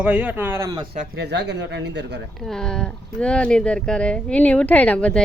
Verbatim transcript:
ભાઈ અટાણા આરામમાં છે, આખરે જાગે ને અટાણા નીંદર કરે. હા જો નીંદર કરે, એની ઉઠાડ્યા બધા.